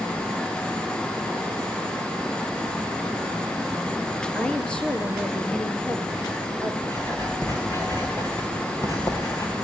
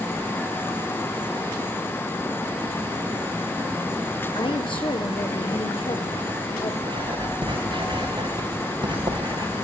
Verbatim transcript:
I'm chilling, living in the moment. What about you?